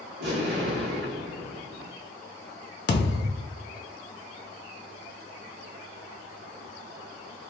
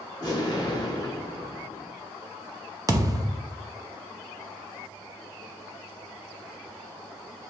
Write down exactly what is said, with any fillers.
(no speech)